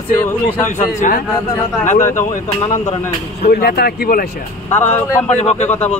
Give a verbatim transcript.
নানান ধরনের নেতারা কি বলেছে, তারা কোম্পানির পক্ষে কথা বলছে।